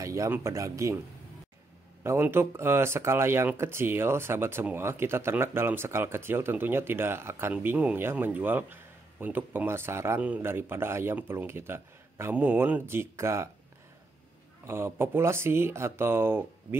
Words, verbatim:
ayam pedaging. Nah, untuk e, skala yang kecil, sahabat semua, kita ternak dalam skala kecil tentunya tidak akan bingung ya menjual untuk pemasaran daripada ayam pelung kita. Namun jika e, populasi atau